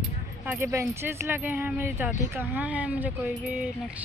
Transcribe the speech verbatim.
आगे बेंचेस लगे हैं। मेरी दादी कहाँ है मुझे कोई भी नक्शा